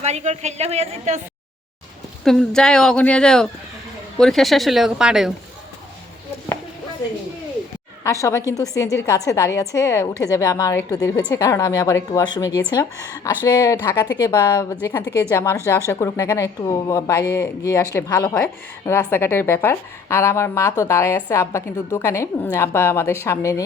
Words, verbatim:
বাড়ি করে খাইলা হইয়া যাইতাছে তুমি যাও অগনিয়া যাও পরীক্ষা শেষ হলে ওকে পাড়েও আর সবাই কিন্তু সিএনজির কাছে দাঁড়িয়ে আছে উঠে যাবে আমার একটু দেরি হয়েছে কারণ আমি আবার একটু ওয়াশরুমে গিয়েছিলাম আসলে ঢাকা থেকে বা যেখান থেকে যা মানুষ যা আসা করুক না কেন একটু বাইরে গিয়ে আসলে ভালো হয় রাস্তাঘাটের ব্যাপার আর আমার মা তো দাঁড়ায় আছে আব্বা কিন্তু দোকানে আব্বা আমাদের সামনে নেই